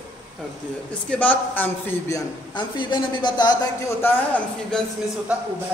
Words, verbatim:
करती है। इसके बाद एम्फीबियन, एम्फीबियन अभी बताया था कि होता है एम्फीबियंस में होता है उभय